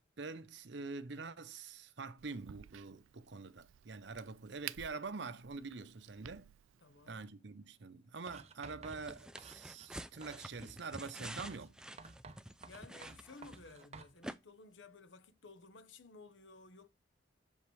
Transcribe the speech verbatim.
Ben e, biraz farklıyım bu, bu bu konuda. Yani araba evet bir arabam var. Onu biliyorsun sen de. Daha Tamam. önce görmüştüm. Ama araba tırnak içerisinde araba sevdam yok. Yani şöyle oluyor herhalde biraz. Emekli olunca böyle vakit doldurmak için mi oluyor? Yok